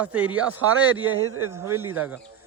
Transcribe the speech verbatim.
Area ਸਾਰਾ area ਇਹ ਹਵੇਲੀ ਦਾ ਗਾ।